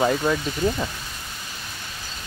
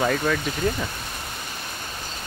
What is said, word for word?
White white दिख रही है ना।